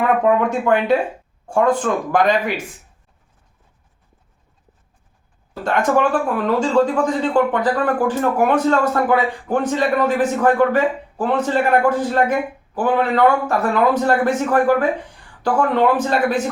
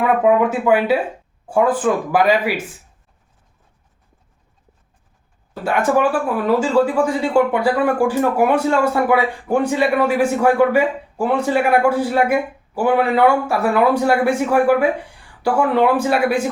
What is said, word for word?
আমরা পরবর্তী পয়েন্টে খরস্রোত বা র্যাপিডস। আচ্ছা বলো তো, নদীর গতিপথে যদি পর্যায়ক্রমে কঠিন ও কোমল শিলা অবস্থান করে কোন শিলাকে নদী বেশি ক্ষয় করবে? কোমল শিলাকে না কঠিন শিলাকে? কোমল মানে নরম, তারপরে নরম শিলাকে বেশি ক্ষয় করবে। তখন নরম শিলাকে বেশি